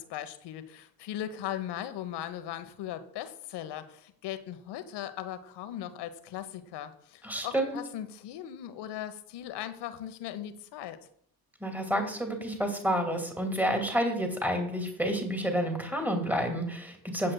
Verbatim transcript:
Beispiel. Viele Karl-May-Romane waren früher Bestseller, gelten heute aber kaum noch als Klassiker. Das Oft stimmt. passen Themen oder Stil einfach nicht mehr in die Zeit. Na, da sagst du wirklich was Wahres. Und wer entscheidet jetzt eigentlich, welche Bücher dann im Kanon bleiben? Gibt es da